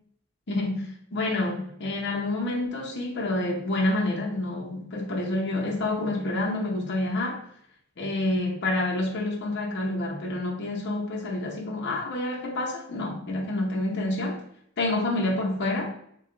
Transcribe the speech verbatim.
Bueno, en algún momento sí, pero de buena manera, no, pues por eso yo he estado como explorando, me gusta viajar, eh, para ver los pros y los contras de cada lugar, pero no pienso pues salir así como, ah, voy a ver qué pasa. No, mira que no tengo intención. Tengo familia por fuera,